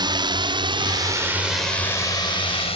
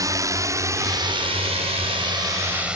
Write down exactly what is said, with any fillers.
(no speech)